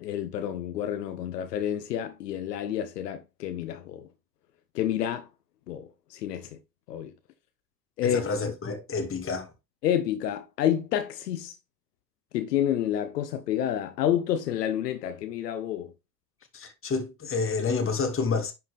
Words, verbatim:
el, perdón, Q R no, con transferencia, y el alias era ¿qué mirás, bobo? ¿Qué mirá, bobo? Sin ese, obvio. Esa eh, frase fue épica. Épica. Hay taxis que tienen la cosa pegada, autos en la luneta, ¿qué mirá, bobo? Yo eh, el año pasado estuve en Barcelona.